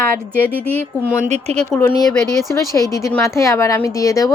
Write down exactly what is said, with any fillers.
আর যে দিদি মন্দির থেকে কুলো নিয়ে বেরিয়েছিল সেই দিদির মাথায় আবার আমি দিয়ে দেবো।